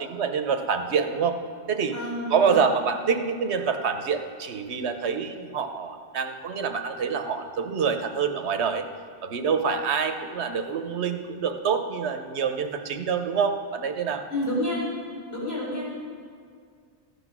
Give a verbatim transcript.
Chính và nhân vật phản diện, đúng không? Thế thì Ờ. có bao giờ mà bạn thích những cái nhân vật phản diện chỉ vì là thấy họ đang có nghĩa là bạn đang thấy là họ giống người thật hơn ở ngoài đời ấy? Bởi vì đâu phải ai cũng là được lung linh, cũng được tốt như là nhiều nhân vật chính đâu, đúng không? Bạn thấy thế nào? Ừm, đúng nha, đúng nha, đúng nha.